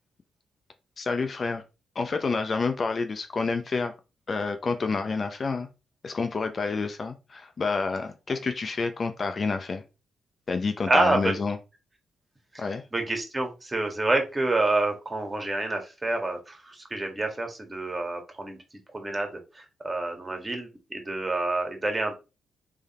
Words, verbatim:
Salut frère. En fait, on n'a jamais parlé de ce qu'on aime faire euh, quand on n'a rien à faire, hein. Est-ce qu'on pourrait parler de ça? Bah, qu'est-ce que tu fais quand t'as rien à faire? T'as dit quand t'es à la Ah, bonne, maison. Ouais. bonne question. C'est, c'est vrai que euh, quand, quand j'ai rien à faire, euh, pff, ce que j'aime bien faire, c'est de euh, prendre une petite promenade euh, dans ma ville et de euh, et d'aller un